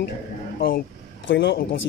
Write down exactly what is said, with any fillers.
En prenant en considération